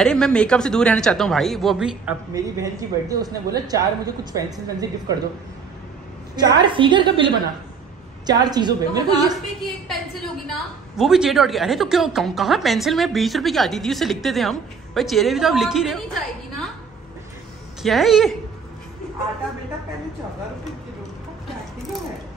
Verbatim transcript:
अरे मैं मेकअप से दूर रहना चाहता हूँ भाई। वो अभी अब मेरी बहन की बर्थडे, उसने बोला चार मुझे कुछ पेंसिल पेंसिल गिफ्ट कर दो। चार फिगर का बिल बना चार चीजों पे। तो मेरे को ये की एक पेंसिल होगी ना, वो भी जे डॉट की। अरे तो क्यों कहाँ पेंसिल में बीस रुपए की आती थी, उससे लिखते थे हम भाई। चेहरे भी तो आप लिख ही रहे हो। जाएगी ना, क्या है ये? आटा बेटा पहले चौदह रुपए किलो है।